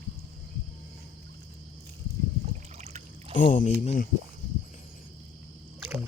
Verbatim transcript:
โอ้มีมั่ง